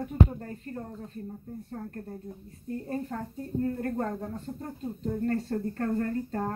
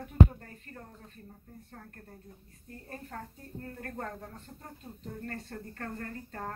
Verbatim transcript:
soprattutto dai filosofi, ma penso anche dai giuristi, e infatti mh, riguardano soprattutto il nesso di causalità